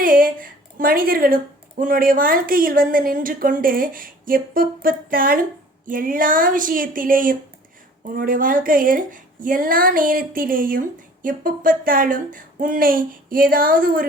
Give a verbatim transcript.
மனிதர்களும் உன்னுடைய வாழ்க்கையில் வந்து நின்று கொண்டு எப்போ பார்த்தாலும் எல்லா விஷயத்திலேயும் உன்னுடைய வாழ்க்கையில் எல்லா நேரத்திலேயும் எப்போ பார்த்தாலும் உன்னை ஏதாவது ஒரு